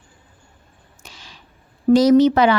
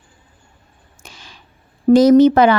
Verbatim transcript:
नेहमी परा